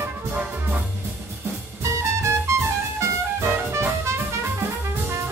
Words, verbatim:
(no speech)